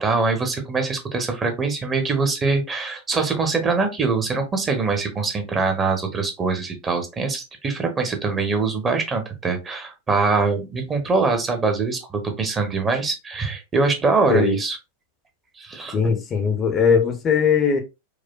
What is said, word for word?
tal, aí você começa a escutar essa frequência, meio que você só se concentra naquilo, você não consegue mais se concentrar nas outras coisas e tal. Tem esse tipo de frequência também, eu uso bastante até, pra me controlar, sabe? Às vezes, quando eu tô pensando demais, eu acho da hora isso. Sim, sim. Vo- é, você.